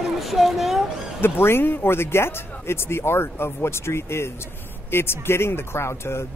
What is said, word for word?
In the show now? The bring or the get, it's the art of what street is. It's getting the crowd to